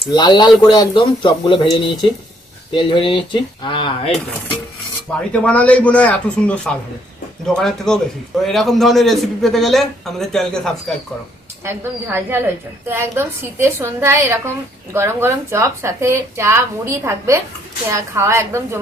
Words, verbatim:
লাল লাল করে একদম চপগুলো ভেজে নিয়েছি, তেল ঝরে নিচ্ছি। হ্যাঁ এই তো বাড়িতে বানালেই মনে হয় এত সুন্দর স্বাদ হবে, দোকানের থেকেও বেশি। তো এরকম ধরনের রেসিপি পেতে গেলে আমাদের চ্যানেলকে সাবস্ক্রাইব করো। একদম ঝাল ঝাল হয়েছে তো, একদম শীতের সন্ধ্যায় এরকম গরম গরম চপ সাথে চা মুড়ি থাকবে, খাওয়া একদম